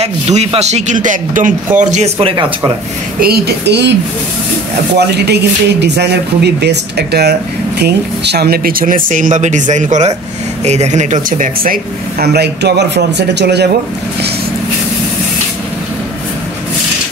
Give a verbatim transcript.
এক দুই পাশেই কিন্তু একদম গর্জিয়াস করে কাজ করা। এই এই কোয়ালিটিটাই কিন্তু এই ডিজাইনের খুবই বেস্ট একটা থিং। সামনে পিছনে সেম ভাবে ডিজাইন করা। এই দেখেন এটা হচ্ছে ব্যাক সাইড। আমরা একটু আবার ফ্রন্ট সাইডে চলে যাব।